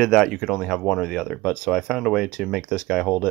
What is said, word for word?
did that, you could only have one or the other. But so I found a way to make this guy hold it.